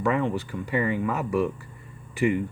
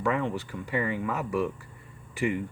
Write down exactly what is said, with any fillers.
Brown was comparing my book to